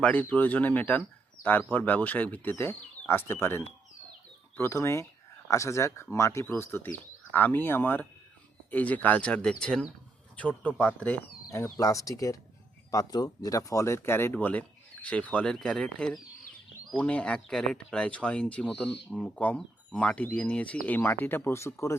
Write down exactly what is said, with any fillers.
বাড়ির প্রয়োজনে মেটান, তারপর ব্যবসায়িক ভিত্তিতে আসতে পারেন। প্রথমে আসা যাক মাটি প্রস্তুতি। আমি আমার এই যে কালচার দেখছেন, ছোট্ট পাত্রে প্লাস্টিকের পাত্র, যেটা ফলের ক্যারেট বলে, সেই ফলের ক্যারেটের পৌনে এক ক্যারেট প্রায় ছয় ইঞ্চি মতন কম মাটি দিয়ে নিয়েছি। এই মাটিটা প্রস্তুত করে